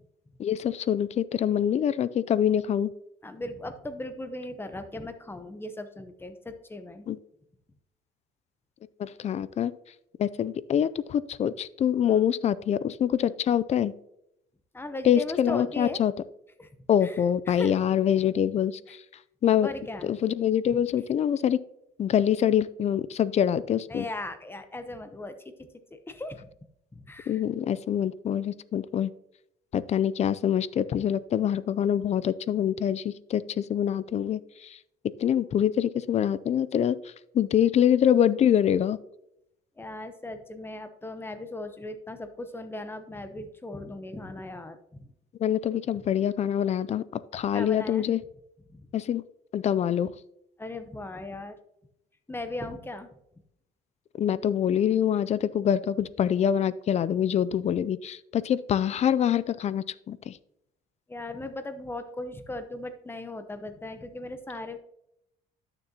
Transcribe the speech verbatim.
ये सब सुन के तेरा मन नहीं कर रहा कि कभी नहीं खाऊं? हाँ बिल्कुल, अब तो बिल्कुल भी नहीं कर रहा कि अब मैं खाऊं ये सब सुन के, सच्चे में। मत खाया कर। वैसे भी या तू खुद सोच, तू मोमोज खाती है, उसमें कुछ अच्छा होता है? हाँ टेस्ट के वेजिटेबल्स तो अलावा होती क्या है। अच्छा होता है? ओहो भाई यार, वेजिटेबल्स। मैं और क्या। तो वो जो वेजिटेबल्स होती है ना, वो सारी गली सड़ी अम, सब्जियां डालती है उसमें। यार यार ऐसे मत बोल, छी छी छी छी। हम्म, ऐसे मत बोल, ऐसे मत बोल। पता नहीं क्या समझते हो, तुझे लगता है बाहर का खाना बहुत अच्छा बनता है जी, कितने अच्छे से बनाते होंगे। इतने बुरी तरीके से बनाते हैं ना, तेरा तू देख लेगी, तेरा मन नहीं करेगा। यार सच में अब तो मैं भी सोच रही हूँ, इतना सब कुछ सुन लिया ना, अब मैं भी छोड़ दूंगी खाना यार। मैंने तो अभी क्या बढ़िया खाना बनाया था, अब खा क्या लिया तो बनाया। मुझे ऐसे दबा लो। अरे वाह यार, मैं भी आऊँ क्या। मैं तो बोल ही रही हूँ, आजा, तेरे को घर का कुछ बढ़िया बना के खिला दूंगी जो तू बोलेगी। बस ये बाहर बाहर का खाना छोड़ दे। यार मैं पता बहुत कोशिश करती हूँ बट नहीं होता, पता है, क्योंकि मेरे सारे